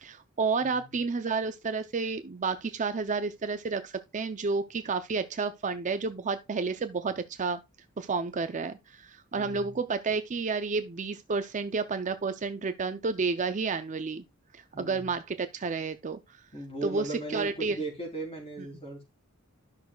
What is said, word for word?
और आप तीन हज़ार उस तरह से, बाकी चार हज़ार इस तरह से रख सकते हैं, जो कि काफ़ी अच्छा फंड है, जो बहुत पहले से बहुत अच्छा परफॉर्म कर रहा है। और हम लोगों को पता है कि यार ये बीस परसेंट या पंद्रह परसेंट रिटर्न तो देगा ही एनुअली, अगर हम्म, मार्केट अच्छा रहे तो। वो तो वो मतलब मैंने कुछ सिक्योरिटी। देखे थे, मैंने रिसर्च